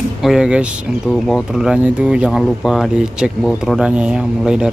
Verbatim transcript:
Oh ya guys, untuk baut rodanya itu jangan lupa dicek baut rodanya ya, mulai dari